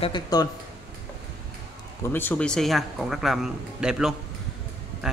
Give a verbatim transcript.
các cái tôn của Mitsubishi ha, còn rất là đẹp luôn.